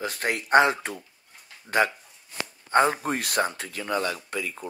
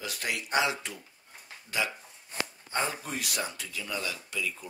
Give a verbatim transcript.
ăsta e altul, dar alt guisant general periculos.